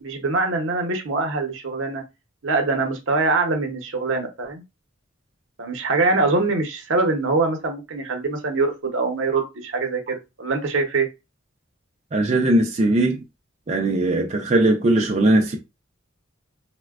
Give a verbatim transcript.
مش بمعنى ان انا مش مؤهل للشغلانه، لا ده انا مستواي اعلى من الشغلانه، فاهم؟ فمش حاجه يعني، اظن مش سبب ان هو مثلا ممكن يخليه مثلا يرفض او ما يردش حاجه زي كده، ولا انت شايف ايه؟ انا شايف ان السي في يعني تتخيل كل شغلانه سي